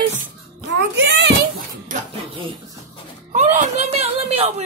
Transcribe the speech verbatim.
Okay. Hold on, let me let me open it.